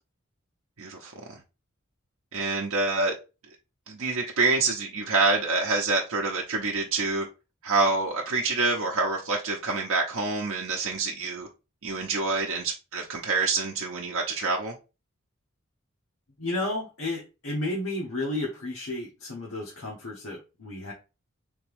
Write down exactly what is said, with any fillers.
Beautiful. And uh, these experiences that you've had, uh, has that sort of attributed to how appreciative or how reflective coming back home and the things that you you enjoyed in sort of comparison to when you got to travel? You know, it it made me really appreciate some of those comforts that we had